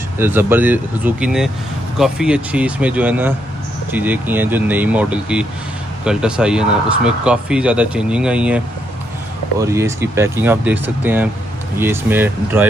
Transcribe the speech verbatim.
ज़बरदस्त। सुजुकी ने काफ़ी अच्छी इसमें जो है ना चीज़ें की हैं। जो नई मॉडल की कल्टस आई है ना उसमें काफ़ी ज़्यादा चेंजिंग आई हैं। और ये इसकी पैकिंग आप देख सकते हैं। ये इसमें ड्राई